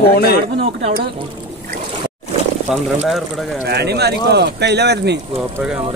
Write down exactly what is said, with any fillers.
പന്ത്രണ്ടായിരം റുപ്യ കയ്യില വരുന്നേ.